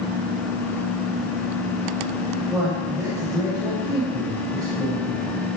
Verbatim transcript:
What? That's a great idea.